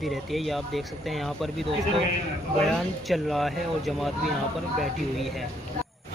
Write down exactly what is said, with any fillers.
भी रहती है। ये आप देख सकते हैं यहाँ पर भी दोस्तों बयान चल रहा है और जमात भी यहाँ पर बैठी हुई है।